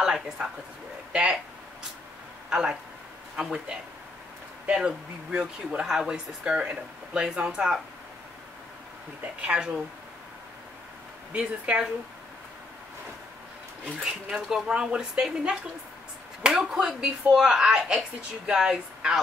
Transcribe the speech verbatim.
I like this top because it's red. That, I like, I'm with that. That'll be real cute with a high-waisted skirt and a blazer on top. Get that casual, business casual. And you can never go wrong with a statement necklace. Real quick before I exit you guys out.